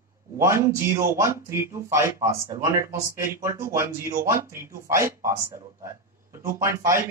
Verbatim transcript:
one zero one three two five pascal, one atmosphere equal to one zero one three two five pascal होता है। तो two point five